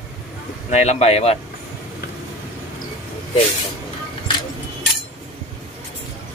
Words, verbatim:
Này năm bảy em ơi.